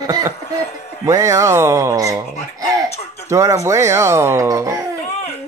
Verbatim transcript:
뭐예요? 저랑 뭐예요?